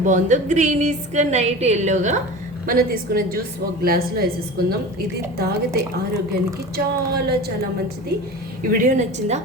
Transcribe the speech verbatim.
బాగుందో గ్రీనిష్గా నైట్ ఎల్లోగా మనం తీసుకున్న జ్యూస్ ఒక గ్లాసులో వేసేసుకుందాం. ఇది తాగితే ఆరోగ్యానికి చాలా చాలా మంచిది. ఈ వీడియో నచ్చిందా?